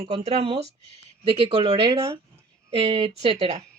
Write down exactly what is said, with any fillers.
encontramos, de qué color era, etcétera.